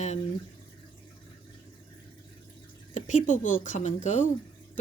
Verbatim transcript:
um, the people will come and go.